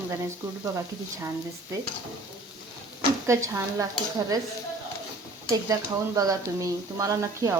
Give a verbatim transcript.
शेंगदाण्याचं कूट बघा किती छान दिसते, इतकं छान लागते खरंच. एकदा खाऊन बघा तुम्ही, तुम्हाला नक्की आवडेल.